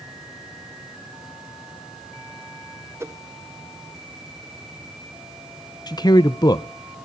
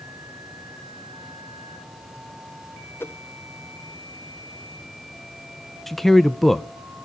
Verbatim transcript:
She carried a book,